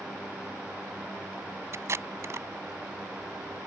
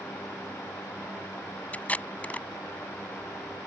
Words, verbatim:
(no speech)